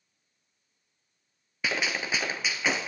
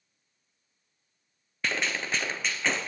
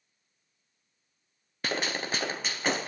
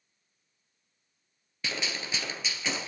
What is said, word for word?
(no speech)